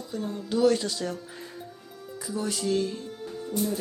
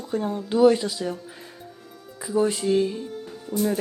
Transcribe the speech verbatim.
그냥 누워 있었어요. 그것이 오늘의